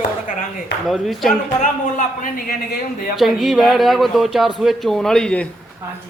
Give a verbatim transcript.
ਕਰਾਂਗੇ ਲਓ ਜੀ ਚੰਗੀ ਪਰਾ ਮੁੱਲ ਆਪਣੇ ਨਿਗੇ ਨਿਗੇ ਹੁੰਦੇ ਆ ਚੰਗੀ ਵੈੜ ਆ ਕੋਈ ਦੋ ਚਾਰ ਸੂਏ ਚੋਣ ਵਾਲੀ ਜੇ ਹਾਂਜੀ